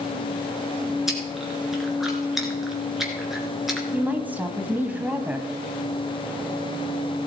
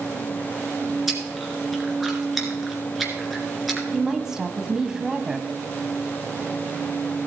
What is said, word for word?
You might stop with me forever.